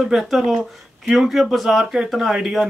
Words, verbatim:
बेहतर हो, क्योंकि बाजार का इतना आइडिया